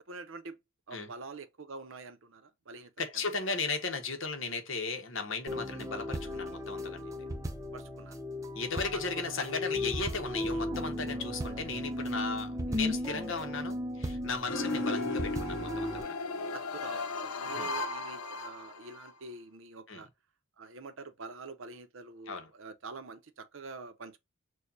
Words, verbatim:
చెప్పుకునేటువంటి ఆహ్, హ్మ్. బలాలు ఎక్కువగా ఉన్నాయంటున్నారా? బలహీనతల కంటే? ఖచ్చితంగా నేనైతే నా జీవితంలో నేనైతే నా మైండ్‌ని మాత్రం నేను బలపరుచుకున్నాను మొత్తం అంతా గాని నేను. పరుచుకున్నారు. ఇదివరకు జరిగిన సంఘటనలు ఎయ్యైతే ఉన్నాయో మొత్తం అంతా గాని చూసుకుంటే నేనిప్పుడు నా నేను స్థిరంగా ఉన్నాను. నా మనసుని నేను బలంగా పెట్టుకున్నాను మొత్తం అంతా కూడా. అద్భుతం. అద్భుతం. మీరు హ్మ్. మీ ఆహ్, ఇలాంటి మీ యొక్క హ్మ్. ఆహ్, ఏమంటారు బలాలు, బలహీనతలు అవును. ఆహ్, చాలా మంచి చక్కగా పంచు